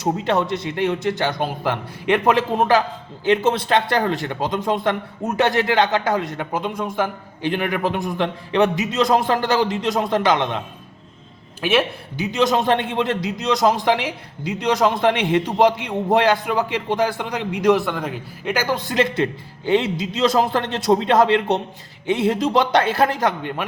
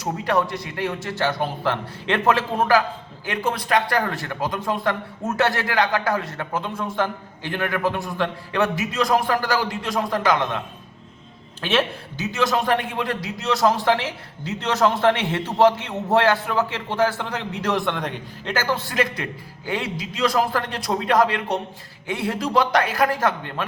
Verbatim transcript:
ছবিটা হচ্ছে সেটাই হচ্ছে সংস্থান। এর ফলে কোনোটা এরকম স্ট্রাকচার হলে সেটা প্রথম সংস্থান, উল্টা জেটের আকারটা হলে সেটা প্রথম সংস্থান, এই জন্য এটা প্রথম সংস্থান। এবার দ্বিতীয় সংস্থানটা দেখো, দ্বিতীয় সংস্থানটা আলাদা। এই যে দ্বিতীয় সংস্থানে কি বলছে, দ্বিতীয় সংস্থানে দ্বিতীয় সংস্থানে হেতুপদ কি উভয় আশ্রয়বাক্যের কোথায় স্থানে থাকে, বিধেয় স্থানে থাকে। এটা একদম সিলেক্টেড। এই দ্বিতীয় সংস্থানে যে ছবিটা হবে এরকম, এই হেতুপদটা এখানেই থাকবে, মানে